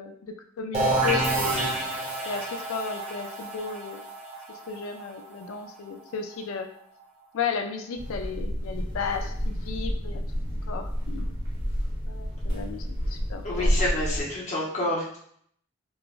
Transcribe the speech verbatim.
de communiquer. C'est assez fort et c'est assez beau. Et c'est ce que j'aime là-dedans. C'est, c'est aussi le... Ouais, la musique, il y a les basses qui vibrent, il y a tout le corps qui... Ouais, la musique est super beau. Oui, c'est vrai, c'est tout en corps